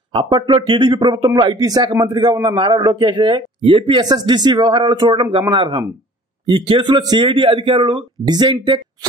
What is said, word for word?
అప్పట్లో టీడీపీ ప్రభుత్వంలో ఐటీ శాఖ మంత్రిగా ఉన్న నారా లోకేష్ ఏపీ ఎస్ఎస్డిసి వ్యవహారాలు చూడడం గమనార్హం. ఈ కేసులో సిఐడి అధికారులు డిజైన్ టెక్